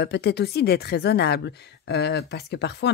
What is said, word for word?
Peut-être aussi d'être raisonnable, euh, parce que parfois